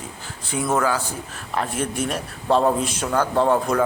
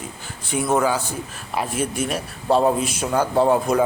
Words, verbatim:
সিংহ রাশি, আজকের দিনে বাবা বিশ্বনাথ, বাবা ভোলা